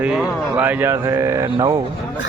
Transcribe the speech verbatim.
વાગ્યા છે નવ